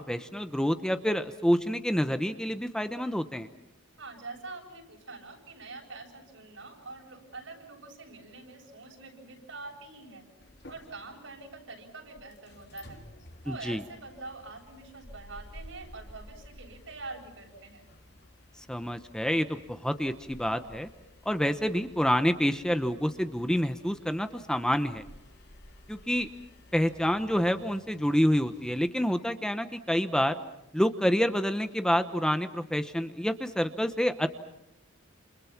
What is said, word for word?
Professional growth या फिर सोचने के नज़रिए के लिए भी फ़ायदेमंद होते हैं? हाँ, जैसा आपने पूछा ना कि नया फैशन चुनना और लो, अलग लोगों से मिलने में सोच में विविधता आती ही है और काम करने का तरीका भी बेहतर होता है। तो जी, ऐसे बदलाव आत्मविश्वास बढ़ाते हैं और भविष्य के लिए तैयार भी करते हैं। समझ गए। ये तो बहुत ही अच्छी बात है। और वैसे भी पुराने पेशे या लोगों से दूरी महसूस करना तो सामान्य है, क्योंकि पहचान जो है वो उनसे जुड़ी हुई होती है। लेकिन होता क्या है ना कि कई बार लोग करियर बदलने के बाद पुराने प्रोफ़ेशन या फिर सर्कल से